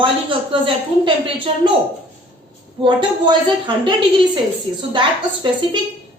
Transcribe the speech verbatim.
Boiling occurs at room temperature? No. Water boils at one hundred degrees Celsius. So that a specific